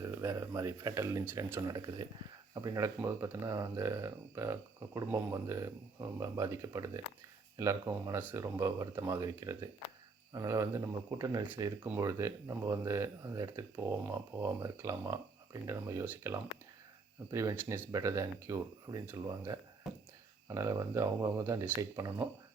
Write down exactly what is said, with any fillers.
வேறு மாதிரி ஃபேட்டல் இன்சிடென்ட்ஸும் நடக்குது. அப்படி நடக்கும்போது பார்த்திங்கன்னா அந்த இப்போ குடும்பம் வந்து பாதிக்கப்படுது, எல்லாருக்கும் மனசு ரொம்ப வருத்தமாக இருக்கிறது. அதனால் வந்து நம்ம கூட்ட நெரிசல் இருக்கும்பொழுது நம்ம வந்து அந்த இடத்துக்கு போவோமா போகாமல் இருக்கலாமா அப்படின்ட்டு நம்ம யோசிக்கலாம். Prevention is better than cure அப்படின்னு சொல்லுவாங்க. அதனால் வந்து அவங்கவுங்க தான் டிசைட் பண்ணணும்.